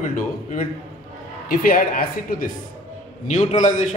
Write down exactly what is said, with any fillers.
we will do, we will, if we add acid to this, neutralization